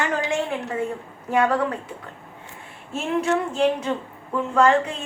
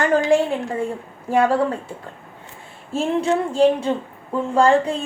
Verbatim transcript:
நான் உள்ளேன் என்பதையும் ஞாபகம் வைத்துக்கொள். இன்றும் என்றும் உன் வாழ்க்கையில்